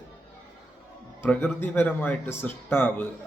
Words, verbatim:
പ്രകൃതിപരമായിട്ട് സൃഷ്ടാവ്